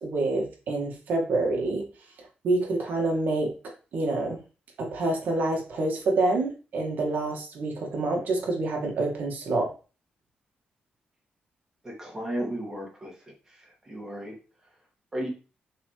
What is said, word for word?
with in February, we could kind of make, you know, a personalized post for them in the last week of the month, just because we have an open slot. The client we worked with in February, are you